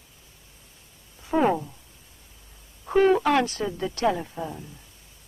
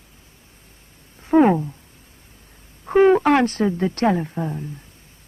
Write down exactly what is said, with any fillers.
Four. Who answered the telephone?